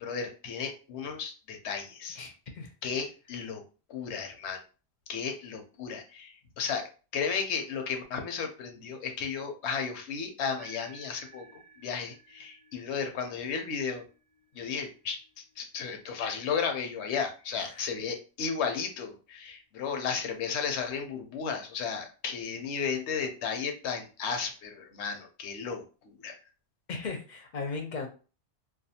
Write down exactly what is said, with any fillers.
brother, tiene unos detalles. Qué locura, hermano. Qué locura. O sea, créeme que lo que más me sorprendió es que yo, ajá, yo fui a Miami hace poco, viajé, y brother, cuando yo vi el video, yo dije, esto fácil lo grabé yo allá. O sea, se ve igualito. Bro, la cerveza le salen burbujas. O sea, qué nivel de detalle tan áspero, hermano. Qué locura. A mí me encanta.